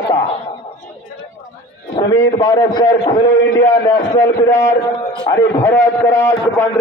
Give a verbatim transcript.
Sumit Baraskar Khelo India national player आणि भरत कराड